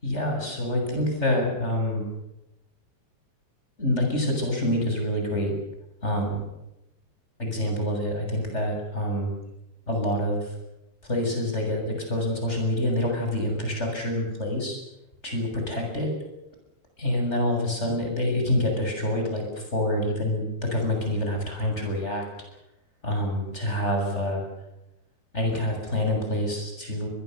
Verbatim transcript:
Yeah, so I think that, um, like you said, social media is a really great um, example of it. I think that um, a lot of places they get exposed on social media and they don't have the infrastructure in place to protect it, and then all of a sudden it, they, it can get destroyed like before it even the government can even have time to react, um, to have uh, any kind of plan in place to